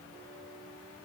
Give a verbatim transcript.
(no speech)